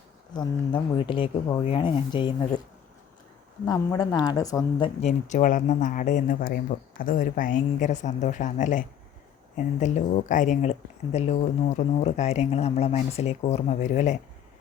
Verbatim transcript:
സ്വന്തം വീട്ടിലേക്ക് പോവുകയാണ് ഞാൻ ചെയ്യുന്നത്. നമ്മുടെ നാട്, സ്വന്തം ജനിച്ചു വളർന്ന നാട് എന്ന് പറയുമ്പോൾ അത് ഒരു ഭയങ്കര സന്തോഷമാണല്ലേ. എന്തെല്ലോ കാര്യങ്ങൾ, എന്തെല്ലോ നൂറ് നൂറ് കാര്യങ്ങൾ നമ്മളെ മനസ്സിലേക്ക് ഓർമ്മ വരും അല്ലേ.